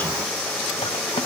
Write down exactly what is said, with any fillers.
(no speech)